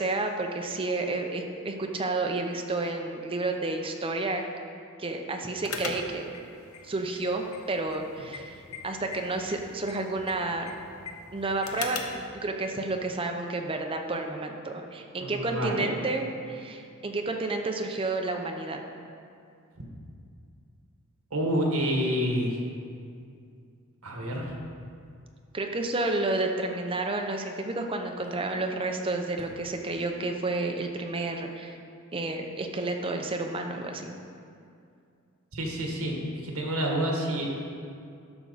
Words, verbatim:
sea, porque sí he, he- he escuchado y he visto en libros de historia que así se cree que surgió, pero hasta que no se- surja alguna nueva prueba, creo que eso es lo que sabemos que es verdad por el momento. ¿En qué Vale. continente, en qué continente surgió la humanidad? Uh, y... A ver. Creo que eso lo determinaron los científicos cuando encontraron los restos de lo que se creyó que fue el primer eh, esqueleto del ser humano, algo así. Sí, sí, sí. Es que tengo una duda si